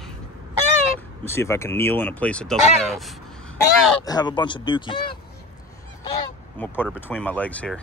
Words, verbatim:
Let me see if I can kneel in a place that doesn't have have a bunch of dookie. I'm gonna put her between my legs here.